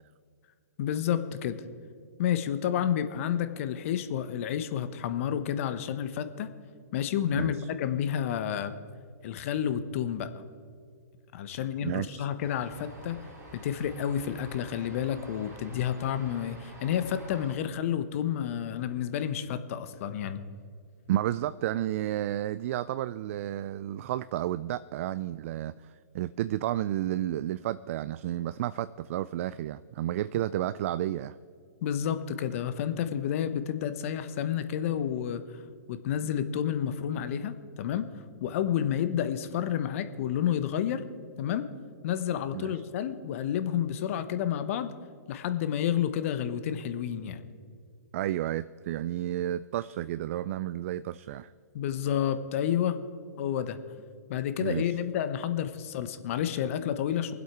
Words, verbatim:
بالظبط كده. ماشي. وطبعا بيبقى عندك الحيش والعيش وهتحمره كده علشان الفتة. ماشي. ونعمل بقى ماشي. جنبيها الخل والثوم بقى، علشان ايه نرشها ماشي. كده على الفتة. بتفرق قوي في الأكلة، خلي بالك، وبتديها طعم. يعني هي فتة من غير خل وثوم، آه، أنا بالنسبة لي مش فتة أصلا يعني. ما بالظبط يعني، دي يعتبر ال- الخلطة أو الدقة يعني، ال- اللي بتدي طعم لل- للفتة يعني، عشان يبقى اسمها فتة في الأول وفي الآخر يعني، أما غير كده هتبقى أكلة عادية يعني. بالظبط كده. فأنت في البداية بتبدأ تسيح سمنة كده و... وتنزل الثوم المفروم عليها. تمام. وأول ما يبدأ يصفر معاك ولونه يتغير، تمام، نزل على طول ماشي. الخل وقلبهم بسرعة كده مع بعض لحد ما يغلوا كده غلوتين حلوين يعني. أيوه أيوة، يعني طشة كده، اللي هو بنعمل زي طشة يعني. بالظبط، ايوه، هو ده. بعد كده ايه ماشي. نبدأ نحضر في الصلصة. معلش هي الأكلة طويلة شوية.